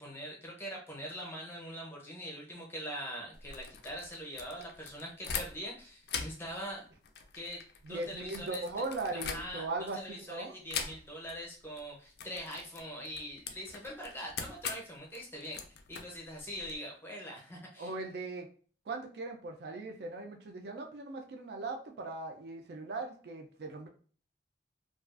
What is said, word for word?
poner, creo que era poner la mano en un Lamborghini y el último que la, que la quitara se lo llevaba a la persona que perdía. Estaba, que dos televisores, dólares, ajá, dos televisores y diez mil dólares con tres iPhone y le dice, ven para acá, toma otro iPhone, me caíste bien. Y cositas así, yo digo, abuela. O el de, ¿cuánto quieren por salirse? ¿No? Y muchos decían, no, pues yo nomás quiero una laptop para, y celulares que se rompe.